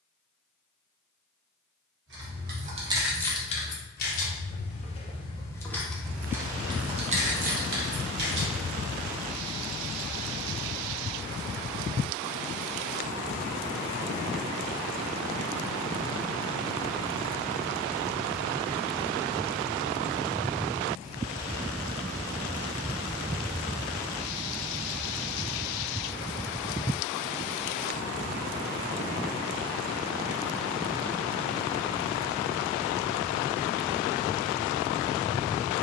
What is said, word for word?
(no speech)